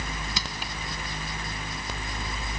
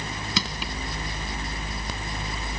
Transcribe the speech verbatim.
(no speech)